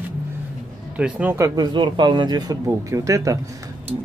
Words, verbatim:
То есть, ну, как бы взор пал на две футболки. Вот это